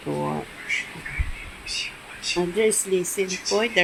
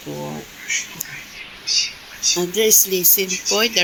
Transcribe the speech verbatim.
po. Address listen po.